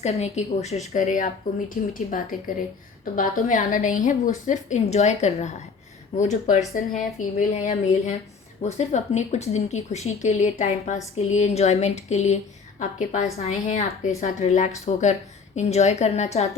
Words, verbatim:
करने की कोशिश करे, आपको मीठी मीठी बातें करे, तो बातों में आना नहीं है, वो सिर्फ एंजॉय कर रहा है। वो जो पर्सन है, फीमेल है या मेल है, वो सिर्फ अपनी कुछ दिन की खुशी के लिए, टाइम पास के लिए, एंजॉयमेंट के लिए आपके पास आए हैं, आपके साथ रिलैक्स होकर एंजॉय करना चाहते हैं।